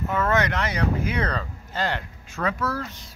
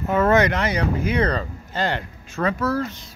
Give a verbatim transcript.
All right, I am here at Shrimpers